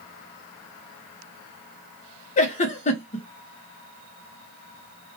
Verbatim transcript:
(no speech)